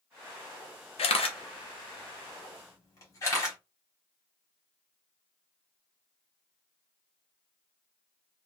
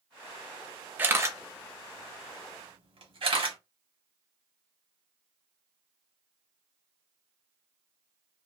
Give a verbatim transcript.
(no speech)